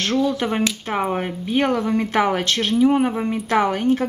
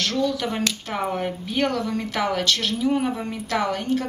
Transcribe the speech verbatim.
желтого металла, белого металла, черненого металла. И никогда